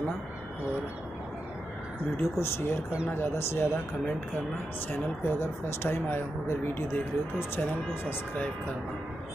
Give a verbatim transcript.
और वीडियो को शेयर करना, ज़्यादा से ज़्यादा कमेंट करना। चैनल पे अगर फर्स्ट टाइम आए हो, अगर वीडियो देख रहे हो तो उस चैनल को सब्सक्राइब करना।